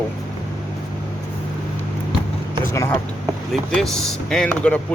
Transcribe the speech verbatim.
Just gonna have to leave this, and we're gonna put